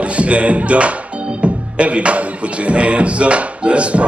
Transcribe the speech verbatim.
Stand up, everybody put your hands up, let's party.